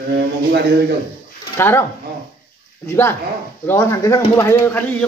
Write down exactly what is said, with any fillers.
मगु गाड़ी धरि कार हां जीवा रह सांगे सांगे मो भाई खाली